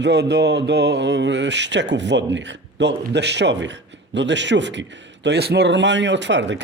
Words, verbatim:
do, do, do ścieków wodnych, do deszczowych, do deszczówki. To jest normalnie otwarte.